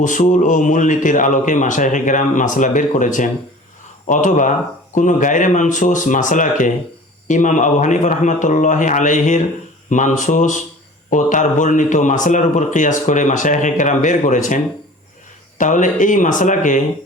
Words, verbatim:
উসুল ও মূলনীতির আলোকে মাশায়েখে কেরাম মাসলা বের করেছেন, অথবা কোনো গায়রে মানসুস মাসলাকে ইমাম আবু হানিফা রাহমাতুল্লাহি আলাইহির মানসুস ও তার বর্ণিত মাসলার উপর কিয়াস করে মাশায়েখে কেরাম বের করেছেন, তাহলে এই মাসলাকে